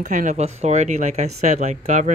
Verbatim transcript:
kind of authority, like I said, like government